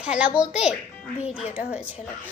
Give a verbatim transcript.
খেলা বলতে ভিডিওটা হয়েছিল।